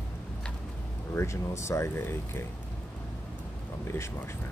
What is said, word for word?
Original Saiga A K from the Ishmosh family.